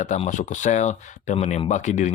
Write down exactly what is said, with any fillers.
datang masuk ke sel dan menembaki dirinya